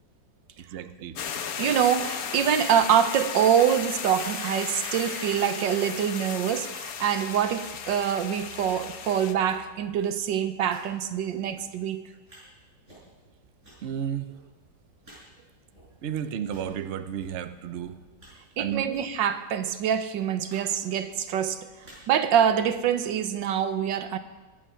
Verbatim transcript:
Exactly. You know, even uh, after all this talking, I still feel like a little nervous. And what if uh, we fall, fall back into the same patterns the next week? Mm, we will think about it, what we have to do. It And maybe happens. We are humans. We are, get stressed. But uh, the difference is now we are